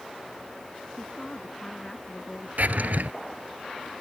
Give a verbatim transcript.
He saw the cataract of the Golden Triangle.